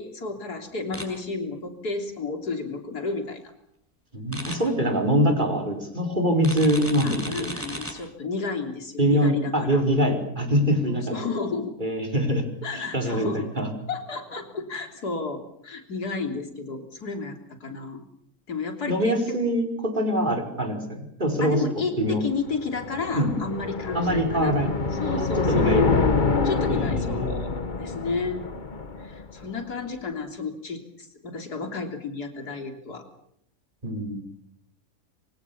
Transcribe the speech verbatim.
層からしてマグネシウムも取って、しかもお通じも良くなるみたいな。それってなんか飲んだ感はあるんですか？ほぼ水なんですか？ちょっと苦いんですよ。苦いだから。あ、苦い。ええ、大丈夫ですか？そう、苦いんですけど、それもやったかな。でもやっぱり飲みやすいことにはある、あるんですかね。でもそれもいち滴に滴だからあんまり感じない。あんまり変わらない。そうそうそう。ちょっと苦い。ちょっと苦いそうですね。そんな感じかな。そのち私が若い時にやったダイエットは。うん。